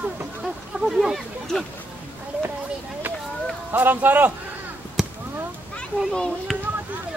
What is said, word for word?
사람 살아.